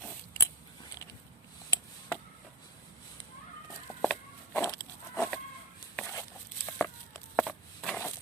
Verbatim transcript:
(no speech)